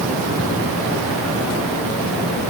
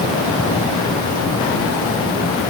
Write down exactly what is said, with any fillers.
(no speech)